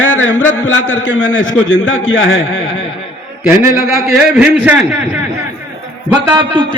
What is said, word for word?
अमृत पिला करके मैंने इसको जिंदा किया है। कहने लगा कि हे भीमसेन, बता तू